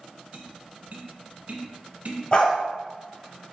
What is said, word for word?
(no speech)